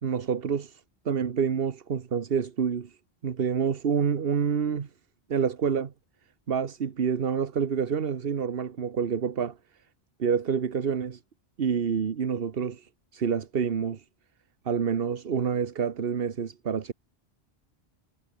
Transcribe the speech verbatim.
nosotros también pedimos constancia de estudios. Nos pedimos un, un, en la escuela, vas y pides nada más las calificaciones, así normal, como cualquier papá, pide las calificaciones y, y nosotros sí las pedimos al menos una vez cada tres meses para checar.